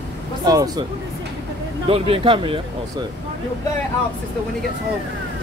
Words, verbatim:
Oh, sorry. You don't want to be in camera, yeah? Oh, sorry. You'll blur it out, sister, when he gets home.